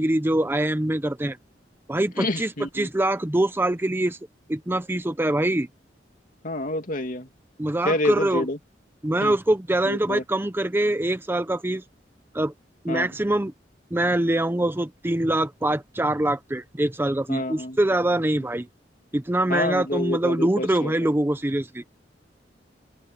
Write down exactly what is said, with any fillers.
Degree जो आई I am में करते हैं भाई, पच्चीस पच्चीस लाख दो साल के लिए इतना फीस होता है भाई। हाँ वो तो है ही है। मजाक खैर ये कर सब रहे हो? छोड़ो। मैं हम्म, उसको ज्यादा नहीं तो भाई कम करके एक साल का फीस हाँ मैक्सिमम मैं ले आऊंगा उसको तीन लाख पाँच चार लाख पे, एक साल का फीस, हाँ उससे ज्यादा नहीं भाई। इतना हाँ, महंगा मतलब तुम वो तो मतलब लूट रहे हो भाई पॉसिबल है। लोगों को सीरियसली।